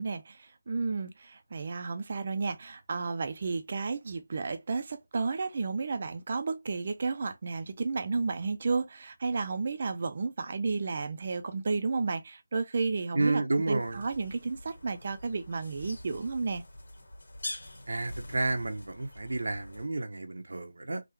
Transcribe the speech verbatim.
Nè, ừm, vậy, à, hổng sao đâu nha. Ờ, vậy thì cái dịp lễ Tết sắp tới đó thì hổng biết là bạn có bất kỳ cái kế hoạch nào cho chính bản thân bạn hay chưa? Hay là hổng biết là vẫn phải đi làm theo công ty, đúng hông bạn? Đôi khi thì hổng biết là Ừm, công đúng ty rồi. có những cái chính sách mà cho cái việc mà nghỉ dưỡng hông nè? À, thực ra mình vẫn phải đi làm giống như là ngày bình thường vậy đó.